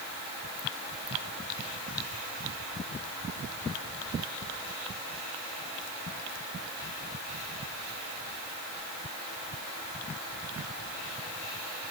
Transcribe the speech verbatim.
(no speech)